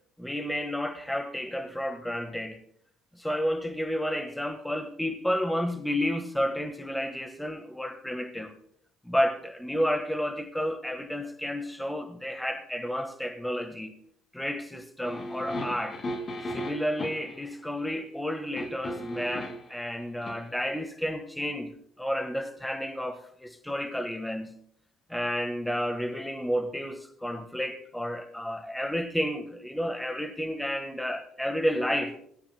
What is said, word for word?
we may not have taken for granted. So I want to give you one example. People once believed certain civilization were primitive, but new archaeological evidence can show they had advanced technology, trade system, or art. Similarly, discovery old letters, map, and uh, diaries can change our understanding of historical events and uh, revealing motives, conflict, or uh, everything, you know, everything and uh, everyday life.